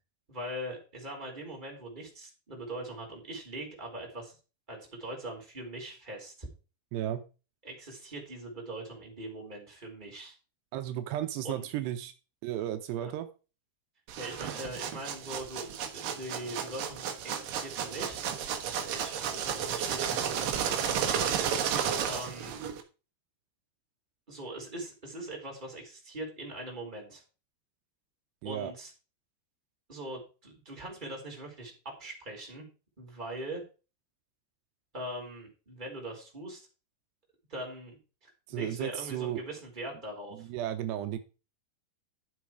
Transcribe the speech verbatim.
Weil, ich sag mal, in dem Moment, wo nichts eine Bedeutung hat und ich lege aber etwas als bedeutsam für mich fest, ja, existiert diese Bedeutung in dem Moment für mich. Also du kannst es und, natürlich, äh, erzähl ja. weiter. Ja, ich, äh, ich meine, so, so, die Bedeutung existiert für mich. Ähm, so, es ist, es ist etwas, was existiert in einem Moment. Ja. Und so, du, du kannst mir das nicht wirklich absprechen, weil ähm, wenn du das tust, dann legst du ja irgendwie so einen gewissen Wert darauf. Ja, genau. Und die,